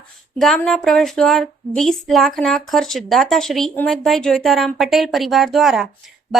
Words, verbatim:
ગામના પ્રવેશદ્વાર વીસ લાખના ખર્ચ દાતાશ્રી ઉમેદભાઈ જોઈતારામ પટેલ પરિવાર દ્વારા